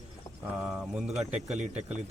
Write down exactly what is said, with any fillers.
ముందుగా టెక్కలి టెక్కలి